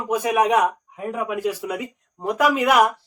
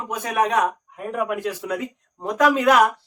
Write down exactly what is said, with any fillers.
పోసేలాగా హైడ్రా పనిచేస్తున్నది. మొత్తం మీద